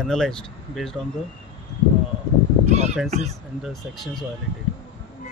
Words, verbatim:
analyzed based on the uh, offences and the sections violated.